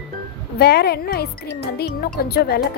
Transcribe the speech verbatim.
வேறு என்ன ஐஸ்கிரீம் வந்து இன்னும் கொஞ்சம் விலை